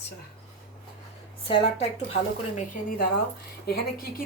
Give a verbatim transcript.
আচ্ছা স্যালাডটা একটু ভালো করে মেখে নিই, দাঁড়াও। এখানে কি কি